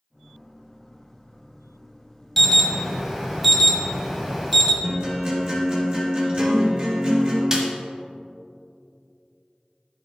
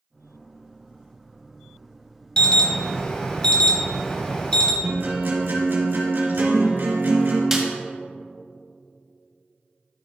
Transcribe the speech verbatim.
(no speech)